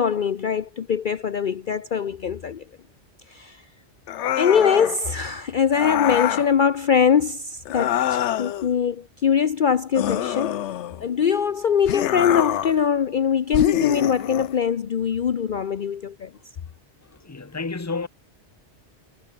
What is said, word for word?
all need, right, to prepare for the week. That's why weekends are given. Anyways, as I have mentioned about friends, that make me curious to ask you a question. Uh, Do you also meet your friends often, or in weekends, if you meet, what kind of plans do you do normally with your friends? Yeah, thank you so much.